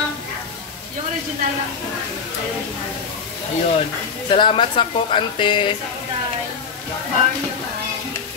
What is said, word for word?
Yung original lang. Ayun. Salamat sa cook, ante.